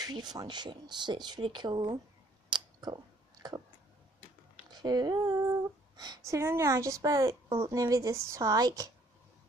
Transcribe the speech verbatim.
tree function, so it's really cool. Cool, cool, cool. So then I just about open with this like